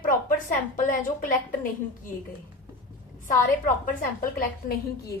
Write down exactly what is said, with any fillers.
proper sample हैं जो collect नहीं किए गए, सारे प्रॉपर सैंपल कलेक्ट नहीं किए